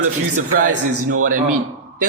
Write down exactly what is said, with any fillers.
a few surprises, you know what I mean?